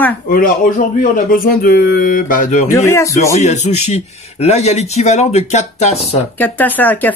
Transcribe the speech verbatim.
Alors aujourd'hui on a besoin de, bah, de, riz, de riz à sushi. De riz à sushi. Là il y a l'équivalent de quatre tasses. quatre tasses à café.